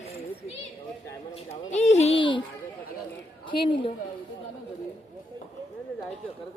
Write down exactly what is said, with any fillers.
খেয়ে নিল।